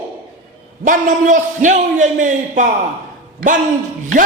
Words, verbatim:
ban nam yo sneu ye me pa ban